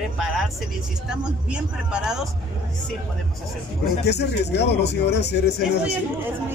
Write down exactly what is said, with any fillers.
Prepararse bien, si estamos bien preparados, sí podemos hacer. ¿En qué se arriesgaba, no, señora, hacer escenas así?